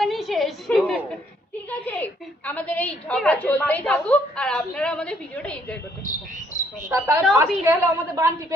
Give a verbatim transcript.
শেষ ঠিক আছে আমাদের এই ঝগড়া চলতেই থাকুক আর আপনারা আমাদের ভিডিওটা এনজয় করতে থাকুন। তারপর আজকে হলো আমাদের বান্টি